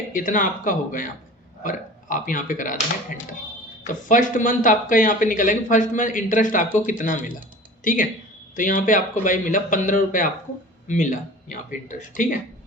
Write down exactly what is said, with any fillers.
इतना आपका होगा यहाँ पे, और आप यहाँ पे करा देंगे एंटर। तो फर्स्ट मंथ आपका यहाँ पे निकलेंगे, फर्स्ट मंथ इंटरेस्ट आपको कितना मिला, ठीक है। तो यहाँ पे आपको भाई मिला पंद्रह रुपये आपको मिला यहाँ पे इंटरेस्ट, ठीक है।